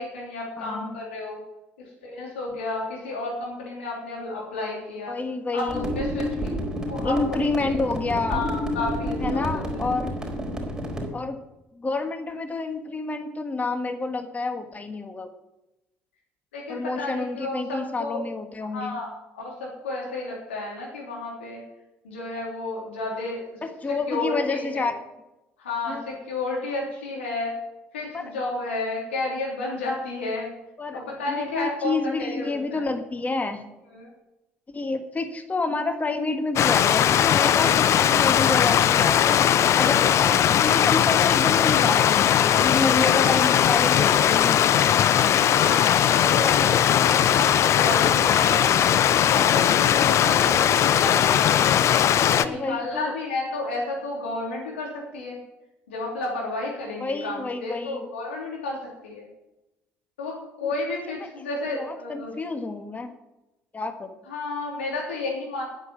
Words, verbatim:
कहीं आप काम हाँ, कर रहे हो, एक्सपीरियंस हो गया, किसी और कंपनी में आपने अप्लाई किया, वही आप वही उसमें स्विच की तो आपको इंक्रीमेंट उसमें, हो गया, हाँ काफी है ना। इंक्रीमेंट हो और जाएगा। और गवर्नमेंट में तो इंक्रीमेंट तो ना मेरे को लगता है होता ही नहीं होगा। लेकिन पता प्रमोशन नहीं उनके क्यों कई कई सबको, सालों में होते होंगे। हाँ और सबको ऐसा ही लगता है ना कि वहां पे जो है वो ज्यादा बस जॉब की वजह सिक्योरिटी से है। चाह हाँ ना। सिक्योरिटी अच्छी है, फिक्स पर जॉब है, कैरियर बन जाती है। पर और पता नहीं मेरे को क्या एक कौन चीज सा भी कैरियर ये भी तो बनता है। लगती है हम्म, कि फिक्स तो हमारा प्राइवेट में भी जाएगा, क्योंकि हमारे पास तो फिक्स नॉलेज हो जाती है। अगर इनकम का तो एकदम से हिसाब नहीं है कि महीने का टाइम निकालेंगे इतने में, अगर वही तो। निकालना भी है तो ऐसा तो गवर्नमेंट भी कर सकती है, जब आप लापरवाही करेंगे वही काम वही से वही। तो गवर्नमेंट भी निकाल सकती है। तो वो कोई भी लेकिन मैं फिक्स इसमें जैसे बहुत अ, कंफ्यूज हूँ मैं, क्या करूँ। हाँ मेरा तो यही मान